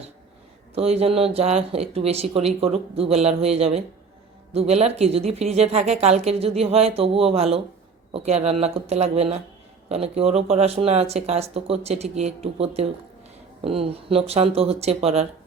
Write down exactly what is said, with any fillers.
তো ওই জন্য যা একটু বেশি করেই করুক, দুবেলার হয়ে যাবে। দুবেলার কি, যদি ফ্রিজে থাকে কালকের যদি হয় তবুও ভালো, ওকে আর রান্না করতে লাগবে না। কারণ কি ওরও পড়াশোনা আছে, কাজ তো করছে ঠিকই, একটু পড়তে নোকসান তো হচ্ছে পড়ার।